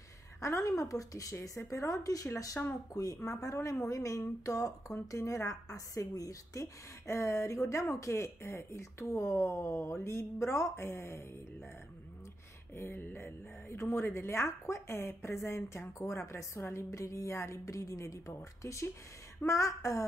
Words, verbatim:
Anonima Porticese, per oggi ci lasciamo qui, ma Parole in Movimento continuerà a seguirti. Eh, ricordiamo che eh, il tuo libro, eh, il, il, il rumore delle acque, è presente ancora presso la libreria Libridine di Portici, ma eh,